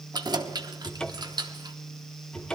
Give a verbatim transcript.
(no speech)